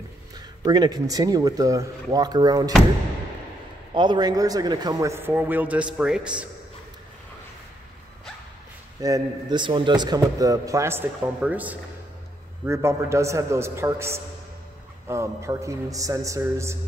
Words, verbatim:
We're going to continue with the walk around here. All the Wranglers are going to come with four-wheel disc brakes. And this one does come with the plastic bumpers. Rear bumper does have those parks, um, parking sensors